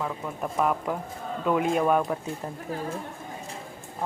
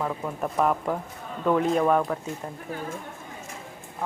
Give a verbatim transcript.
ಮಾಡ್ಕೊಂತ ಪಾಪ ಡೋಳಿ ಯಾವಾಗ ಬರ್ತೈತೆ ಅಂತೇಳಿ